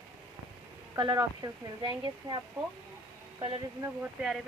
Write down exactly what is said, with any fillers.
Colour options मिल जाएंगे इसमें आपको। कलर इसमें बहुत प्यारे